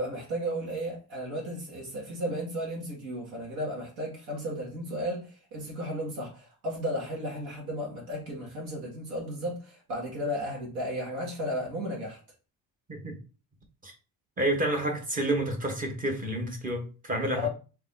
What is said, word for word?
بقى محتاج اقول ايه، انا دلوقتي س- س- في سبعين سؤال ام سي كيو، فانا كده ابقى محتاج خمسة وثلاثين سؤال ام سي كيو احلهم صح. افضل احل احل لحد ما ما اتاكد من خمسة وثلاثين سؤال بالظبط. بعد كده بقى اهبط بقى اي حاجه، ما عادش فارقه بقى، المهم نجحت. ايوه، بتعمل حركه السلم وتختار شيء كتير في الام اس كيو، بعملها.